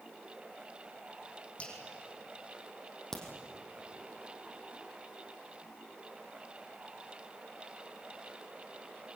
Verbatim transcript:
(no speech)